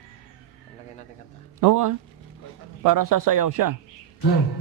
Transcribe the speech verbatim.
Lagay natin kanta. Oo ah. Para sasayaw siya.